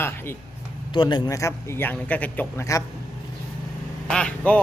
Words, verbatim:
อ่ะอีกตัวหนึ่งนะครับอีกอย่างหนึ่งก็กระจกนะครับอ่ะก็